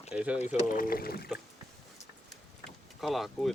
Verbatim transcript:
Ei se iso ollut, mutta kala kuitenkin.